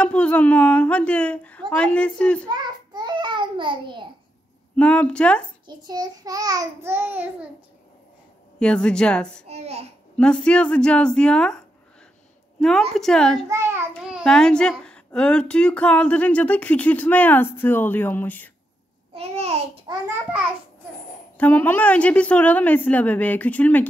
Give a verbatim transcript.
Yap o zaman hadi. Annesi. Ne yapacağız? Yazacağız. Evet. Nasıl yazacağız ya? Ne yapacağız? Bence örtüyü kaldırınca da küçültme yastığı oluyormuş. Evet, ona bastım. Tamam ama önce bir soralım Esila bebeğe. Küçülmek